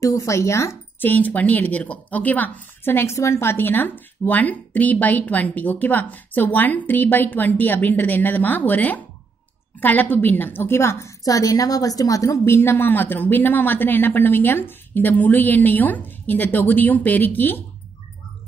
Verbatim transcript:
two five ஆ change பண்ணி எழுதியிருக்கோம் ஓகேவா சோ நெக்ஸ்ட் ஒன் பாத்தீங்கன்னா one three by twenty ஓகேவா so one three by twenty அப்படின்றது என்னதுமா ஒரு கலப்பு பின்னம் ஓகேவா சோ அது என்னவா ஃபர்ஸ்ட் மாத்தணும் பின்னமா மாத்தணும் பின்னமா மாத்தனா என்ன பண்ணுவீங்க இந்த முழு எண்ணையும் இந்த தொகுதியும் பெருக்கி